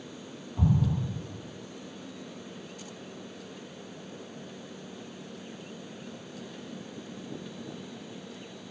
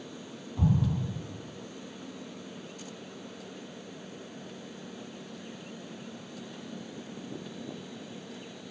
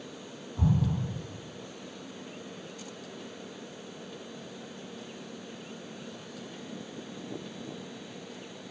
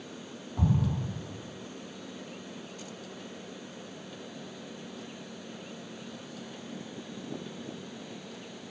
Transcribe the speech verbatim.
(no speech)